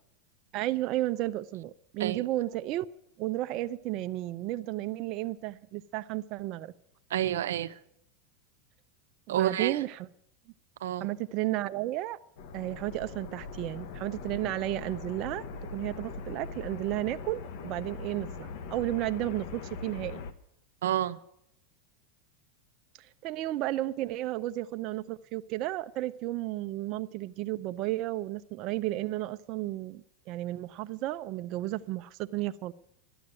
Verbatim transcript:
ايوه ايوه، زي البقسماط ايوه بنجيبه ونسقيه ونروح ايه يا ستي نايمين، نفضل نايمين لامتى؟ للساعه خمسة المغرب. ايوه ايوه. و وبعدين حم- اه حماتي ترن عليا. آه، حماتي اصلا تحت يعني، حماتي ترن عليا انزل لها، تكون هي طبخت الاكل، انزل لها ناكل وبعدين ايه نطلع. اول يوم العيد ده ما بنخرجش فيه نهائي. اه تاني يوم بقى اللي ممكن ايه جوزي ياخدنا ونخرج فيه وكده. تالت يوم مامتي بتجيلي وبابايا وناس من قرايبي، لان انا اصلا يعني من محافظه ومتجوزه في محافظه تانية خالص.